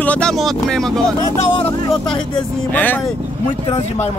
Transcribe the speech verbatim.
Piloto da moto mesmo agora. É da hora pilotar RDzinho, mano, é? Mas muito trânsito demais, mano.